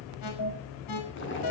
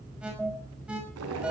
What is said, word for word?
(no speech)